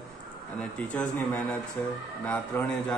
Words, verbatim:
અને ટીચર્સની મહેનત છે. અને આ ત્રણેય